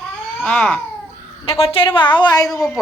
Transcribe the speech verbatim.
ആ എൻ്റെ കൊച്ചൊരു പാവമായത്